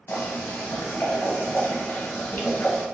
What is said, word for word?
(no speech)